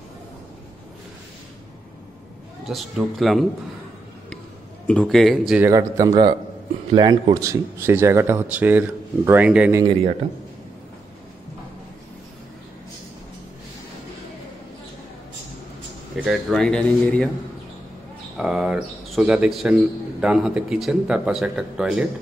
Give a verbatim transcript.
Just ঢুকলাম, ঢুকে যে জায়গাটাতে আমরা ল্যান্ড করছি সেই জায়গাটা হচ্ছে এর ড্রয়িং ডাইনিং এরিয়াটা। এটা ড্রয়িং ডাইনিং এরিয়া, আর সোজা দেখছেন ডান হাতে কিচেন, তার পাশে একটা টয়লেট।